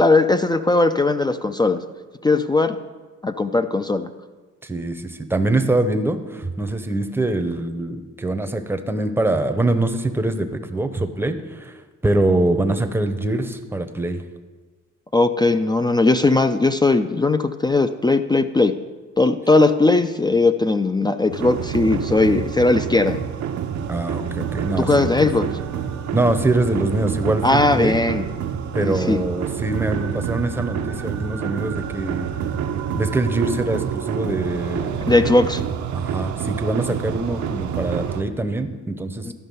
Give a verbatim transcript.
Claro, ese es el juego al que vende las consolas. Si quieres jugar, a comprar consola. Sí, sí, sí. También estaba viendo, no sé si viste el que van a sacar también para, bueno, no sé si tú eres de Xbox o Play, pero van a sacar el Gears para Play. Ok, no, no, no, yo soy más, yo soy, lo único que he tenido es Play, Play, Play. Tol- todas las Plays he ido teniendo. Una Xbox sí soy cero a la izquierda. Ah, ok, ok, ¿Tú no, sí. juegas en Xbox? No, sí eres de los míos, igual fui Ah, Play, bien. pero Sí, sí me pasaron esa noticia algunos amigos de que, ves que el Gears era exclusivo de, de Xbox. ajá, sí que van a sacar uno como para Play también, entonces